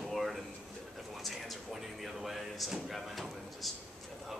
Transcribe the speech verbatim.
board and everyone's hands are pointing the other way, so I grab my helmet and just